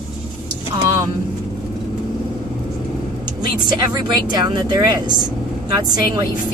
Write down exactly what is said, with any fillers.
um, leads to every breakdown that there is. Not saying what you feel.